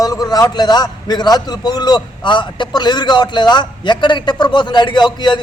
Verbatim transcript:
కూడా రావట్లేదా? మీకు రాత్రులు పొగుళ్ళు టిప్పర్లు ఎదురు కావట్లేదా? ఎక్కడికి టిప్పర్ పోతుంది అడిగే హక్కు అది